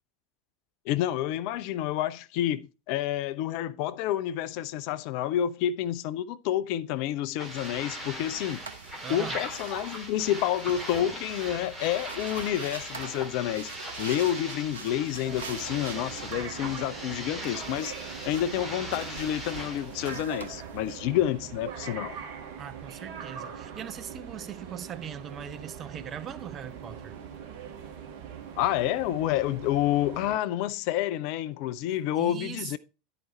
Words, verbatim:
E não, eu imagino, eu acho que é, do Harry Potter o universo é sensacional e eu fiquei pensando do Tolkien também, do Senhor dos Anéis, porque assim, o personagem principal do Tolkien, né, é o universo do Senhor dos Anéis. Ler o livro em inglês ainda por cima, nossa, deve ser um desafio gigantesco, mas ainda tenho vontade de ler também o livro do Senhor dos Anéis, mas gigantes, né, por sinal. Ah, com certeza. E eu não sei se você ficou sabendo, mas eles estão regravando o Harry Potter. Ah, é? O, o, o, ah, numa série, né? Inclusive, eu ouvi Isso. dizer.